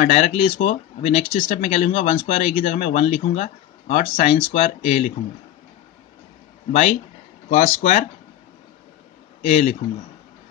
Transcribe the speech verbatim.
Directly इसको अभी next step में क्या लिखूंगा, वन स्क्वायर ए की जगह में वन लिखूंगा और साइन स्क्वायर ए लिखूंगा बाई कॉस स्क्वायर ए लिखूंगा।